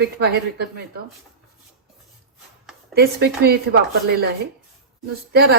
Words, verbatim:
पीठ बाहेर विकत मिळतं तेच पीठ मी इथे वापरलेलं आहे. नुसत्या